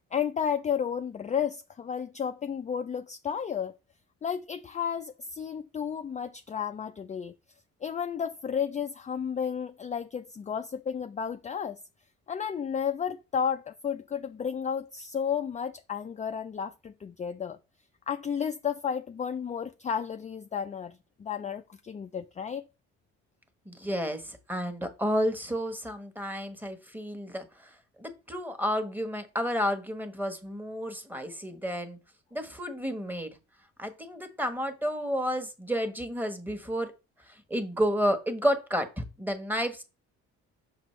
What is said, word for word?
Enter at your own risk while chopping board looks tired. Like it has seen too much drama today. Even the fridge is humming like it's gossiping about us. And I never thought food could bring out so much anger and laughter together. At least the fight burned more calories than our than our cooking did, right? Yes, and also sometimes I feel the the true argument our argument was more spicy than the food we made. I think the tomato was judging us before it go uh, it got cut. The knife